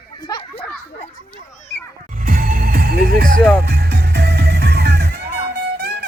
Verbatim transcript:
Müzik yok.